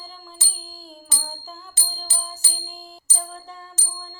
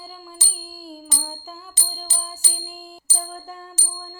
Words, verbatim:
रमणी माता पूर्वासिनी चौदा भुवन